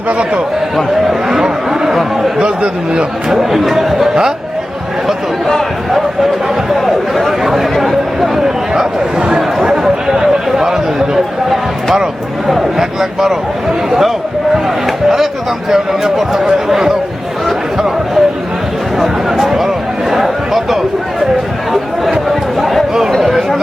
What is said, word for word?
কত দশ দিয়ে দিন হ্যাঁ কত বারো দিয়ে বারো এক লাখ বারো দাও আরে তো দাম চাই না নিয়ে পড়তে করতে দাও ছাড়ো বারো কত